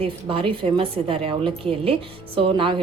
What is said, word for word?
ಭಾರಿ ಫೇಮಸ್ ಇದ್ದಾರೆ ಅವಲಕ್ಕಿಯಲ್ಲಿ. ಸೊ ನಾವು